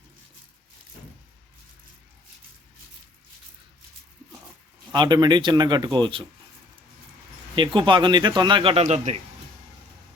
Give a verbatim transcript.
ఆటోమేటిక్గా చిన్నగా కట్టుకోవచ్చు. ఎక్కువ పాకం తీస్తే తొందరగా కట్టాల్సి వస్తాయి.